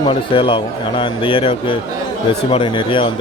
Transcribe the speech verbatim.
மாடு சேல் ஆகும். ஏன்னா இந்த ஏரியாவுக்கு ஜெர்சி மாடு நிறையா வந்து